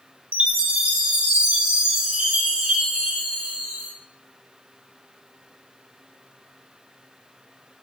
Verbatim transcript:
(no speech)